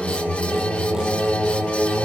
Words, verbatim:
(no speech)